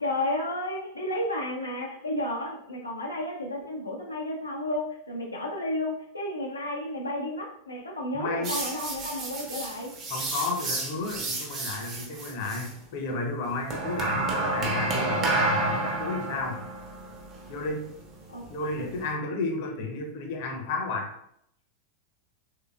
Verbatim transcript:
Trời ơi, đi lấy vàng mà. Bây giờ á, mày còn ở đây á, thì tao sẽ phụ tao bay ra sông luôn. Rồi mày chở tao đi luôn. Chứ ngày mai mày bay đi mất. Mày có còn nhớ mày... con mẹ không? Mày tao mày quay trở lại. Không có, thì đã hứa rồi. Mình sẽ quay lại, mình sẽ quay lại. Bây giờ mày đưa vào máy. Đưa lại. Không biết sao. Vô đi. Vô đi để cứ ăn cho nó yên coi. Tiện đi, đi cho ăn phá hoài.